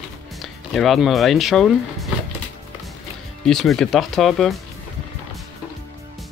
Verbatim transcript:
Wir werden mal reinschauen, wie ich es mir gedacht habe.